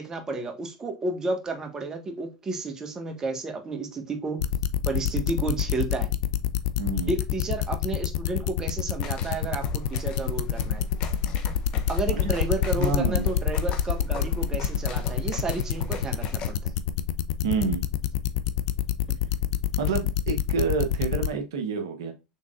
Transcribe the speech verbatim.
देखना पड़ेगा, उसको ऑब्जर्व करना पड़ेगा कि वो किस सिचुएशन में कैसे अपनी स्थिति को परिस्थिति को झेलता है। एक टीचर अपने स्टूडेंट को कैसे समझाता है, अगर आपको टीचर का रोल करना है। अगर एक ड्राइवर का रोल करना है तो ड्राइवर कब गाड़ी को कैसे चलाता है, ये सारी चीजों का ध्यान रखना पड़ता है। हम्म मतलब एक थिएटर में एक तो ये हो गया